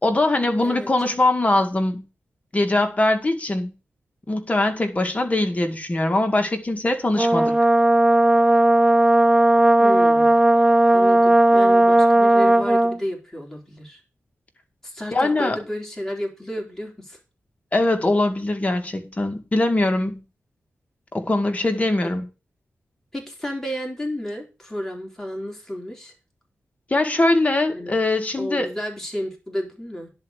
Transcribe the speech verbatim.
O da hani bunu bir Evet. konuşmam lazım diye cevap verdiği için muhtemelen tek başına değil diye düşünüyorum ama başka kimseye tanışmadık. Hmm, anladım. Yani başka birileri var gibi de yapıyor olabilir. Yani Startuplarda böyle şeyler yapılıyor biliyor musun? evet olabilir gerçekten. Bilemiyorum. O konuda bir şey Pe- diyemiyorum. Peki sen beğendin mi? Programı falan nasılmış? Ya şöyle Hani e, o şimdi güzel bir şeymiş bu dedin mi?